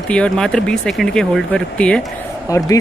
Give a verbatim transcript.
और मात्र बीस सेकंड के होल्ड पर रुकती है और बीस